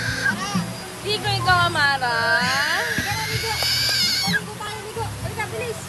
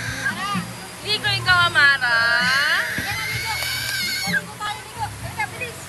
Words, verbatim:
Hindi ko ikaw, Amara.